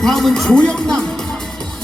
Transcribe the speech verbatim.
다음은 조영남.